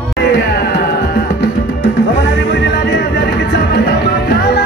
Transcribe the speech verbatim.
Iya. Bapak Ibu, inilah dia dari kecamatan Bangkalan.